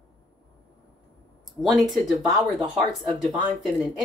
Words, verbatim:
wanting to devour the hearts of divine feminine